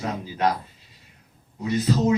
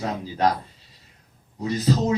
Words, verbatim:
감사합니다. 우리 서울